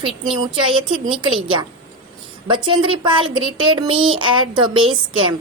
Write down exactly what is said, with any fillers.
ફીટની ઊંચાઈએથી નીકળી ગયા. Bachendri Pal greeted me at the base camp.